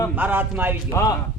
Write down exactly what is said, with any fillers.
મારા હાથમાં આવી ગયો.